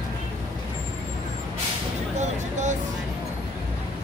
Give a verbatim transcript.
Chicos, chicos.